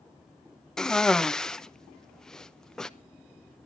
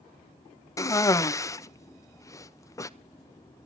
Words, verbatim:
(no speech)